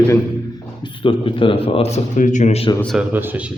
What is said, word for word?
Evin üç dörd bir tərəfi açıqdır, gün işığı sərbəst şəkildə